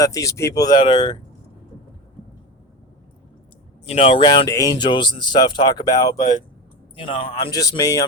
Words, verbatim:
that these people that are, you know, around angels and stuff talk about, but, you know, I'm just me. I'm